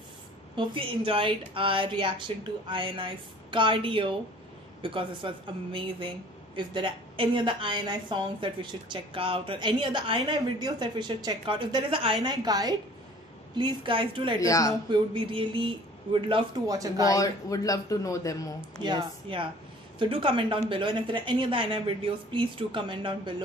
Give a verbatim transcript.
Hope you enjoyed our reaction to I N I's Cardio, because this was amazing. If there are any other I N I songs that we should check out, or any other I N I videos that we should check out, if there is an I N I guide, please guys do let yeah. us know. We would be really, would love to watch a guide. Would, would love to know them more. Yeah, yes. yeah. So do comment down below, and if there are any other I N I videos, please do comment down below.